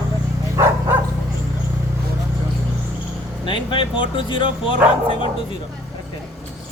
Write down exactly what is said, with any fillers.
Nine five four two zero four one seven two zero.